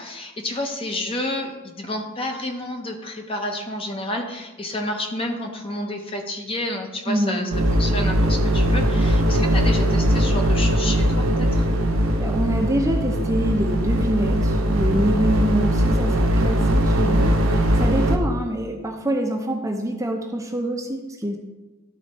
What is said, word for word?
Et tu vois, ces jeux, ils demandent pas vraiment de préparation en général et ça marche même quand tout le monde est fatigué, donc tu vois, ça ça fonctionne un peu ce que tu veux. Est-ce que tu as déjà testé ce genre de choses chez toi peut-être? Bah, on a déjà testé les devinettes, les mini aussi, ça c'est classique. Ça dépend, hein, mais parfois les enfants passent vite à autre chose aussi, parce qu'ils